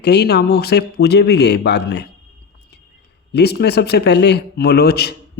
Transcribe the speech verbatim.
कई नामों से पूजे भी गए बाद में। लिस्ट में सबसे पहले मोलोच